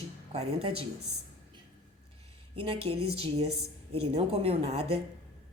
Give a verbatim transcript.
quarenta dias. E naqueles dias ele não comeu nada,